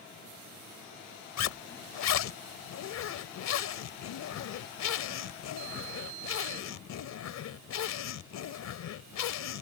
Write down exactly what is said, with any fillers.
(no speech)